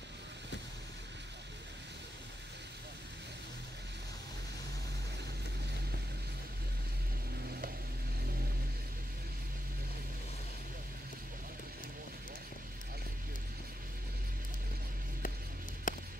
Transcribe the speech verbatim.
(no speech)